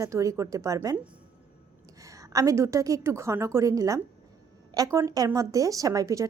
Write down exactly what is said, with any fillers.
তৈরি করতে পারবেন। আমি দুধটাকে একটু ঘন করে নিলাম। এখন এর মধ্যে সেমাই পিঠাটা